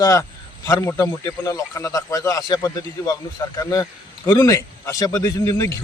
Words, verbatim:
फार मोठा मोठेपणा लोकांना दाखवायचा अशा पद्धतीची वागणूक सरकारनं करू नये, अशा पद्धतीचे निर्णय घेऊ